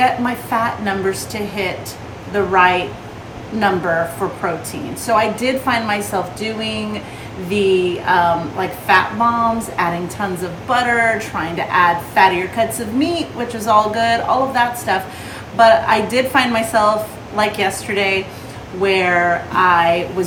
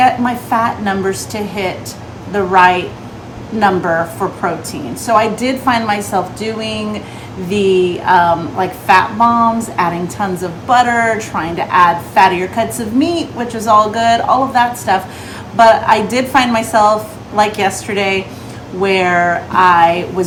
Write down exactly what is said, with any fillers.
get my fat numbers to hit the right number for protein. So I did find myself doing the um, like fat bombs, adding tons of butter, trying to add fattier cuts of meat, which is all good, all of that stuff. But I did find myself, like yesterday, where I was